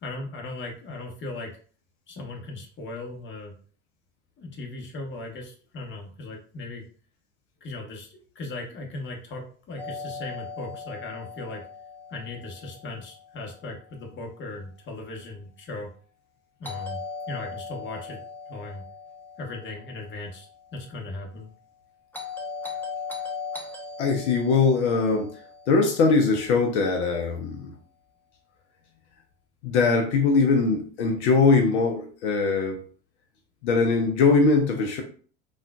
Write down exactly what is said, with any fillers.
I don't, I don't like, I don't feel like someone can spoil a, a T V show. Well, I guess, I don't know, because like maybe, because you know, this, because like I can like talk, like it's the same with books. Like I don't feel like I need the suspense aspect with the book or television show. Um, you know, I can still watch it knowing everything in advance that's going to happen. I see. Well, uh, there are studies that show that um, that people even enjoy more uh, that an enjoyment of a show